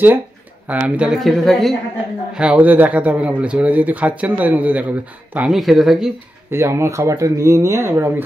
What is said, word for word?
আমি তাহলে খেতে থাকি। হ্যাঁ, ওদের দেখাতে হবে না বলেছে, ওরা যেহেতু খাচ্ছেন তাই ওদের দেখাবে। তো আমি খেতে থাকি। এই যে আমার খাবারটা নিয়ে নিয়ে এবার আমি